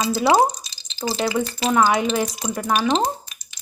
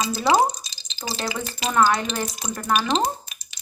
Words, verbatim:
అందులో two table spoon oil వేసుకుంటున్నాను.